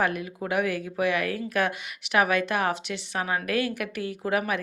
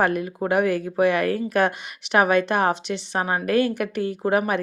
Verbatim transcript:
పల్లీలు కూడా వేగిపోయాయి. ఇంకా స్టవ్ అయితే ఆఫ్ చేస్తానండి. ఇంకా టీ కూడా మరి